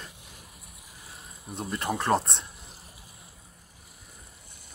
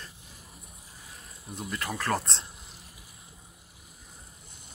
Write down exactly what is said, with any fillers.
In so einem Betonklotz.